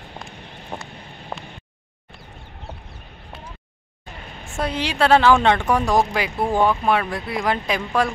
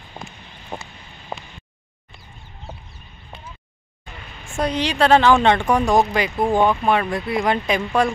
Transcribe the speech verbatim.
So ಈ ಥರ ನಾವು ನಡ್ಕೊಂಡು ಹೋಗಬೇಕು, ವಾಕ್ ಮಾಡಬೇಕು. ಇವನ್ ಟೆಂಪಲ್